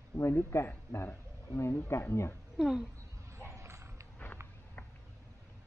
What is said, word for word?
Mày nước cạn, đã, mày nước cạn nhỉ? Ừ.